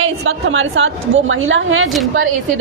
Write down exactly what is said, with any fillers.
इस वक्त हमारे साथ वो महिला हैं जिन पर एसिड